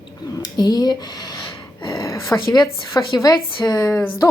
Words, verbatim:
І фахівець, фахівець з